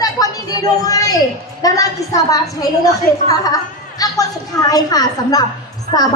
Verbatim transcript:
แต่ความยินดีด้วยด้านล่างมีสตาร์บัคใช้ด้วยนะคะอ่ะคนสุดท้ายค่ะสำหรับสตาร์บัค